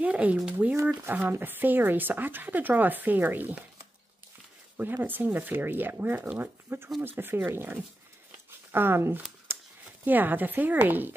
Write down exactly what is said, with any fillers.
Get a weird um, fairy. So I tried to draw a fairy. We haven't seen the fairy yet. Where? What, which one was the fairy in? Um, yeah, the fairy.